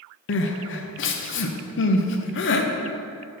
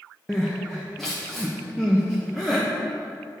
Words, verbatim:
(no speech)